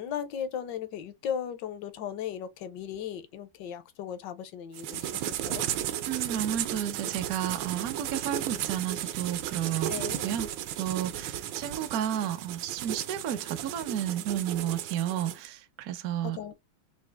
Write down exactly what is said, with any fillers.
만나기 전에 이렇게 육 개월 정도 전에 이렇게 미리 이렇게 약속을 잡으시는 이유는 있으실까요? 음 아무래도 이제 제가 어 한국에 살고 있지 않아서도 네. 그렇고요. 또 친구가 어 좀 시댁을 자주 가는 편인 것 같아요. 그래서 맞아요.